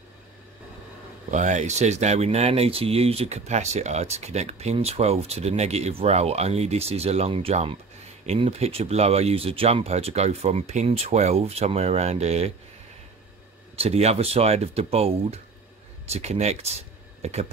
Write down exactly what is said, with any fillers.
Right, it says now we now need to use a capacitor to connect pin twelve to the negative rail, only this is a long jump. In the picture below I use a jumper to go from pin twelve, somewhere around here, to the other side of the board to connect a capacitor.